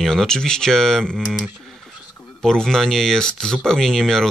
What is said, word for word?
No oczywiście porównanie jest zupełnie niemiarodajne.